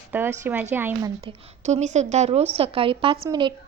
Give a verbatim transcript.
तर अशी माझी आई म्हणते. तुम्हीसुद्धा रोज सकाळी पाच मिनिट